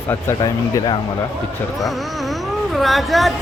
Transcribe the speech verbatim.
आजचा टायमिंग दिला आहे आम्हाला पिक्चरचा. राजा